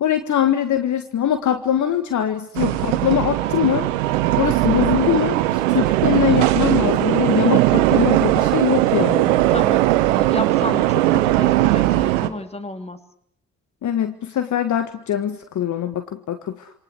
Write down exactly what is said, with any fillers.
Orayı tamir edebilirsin ama kaplamanın çaresi yok. Kaplama attı mı? Orası bozuldu mu? Söküklerinden yapman lazım. Benim kaplama gibi bir şey yok yani. Evet, yapsam da çok uğraşırsın. O yüzden olmaz. Evet, bu sefer daha çok canın sıkılır ona bakıp bakıp.